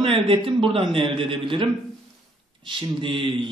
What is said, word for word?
elde ettim. Buradan ne elde edebilirim? Şimdi